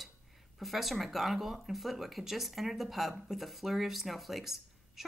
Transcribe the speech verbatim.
Professor McGonagall and Flitwick had just entered the pub with a flurry of snowflakes.